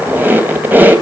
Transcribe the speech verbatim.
(no speech)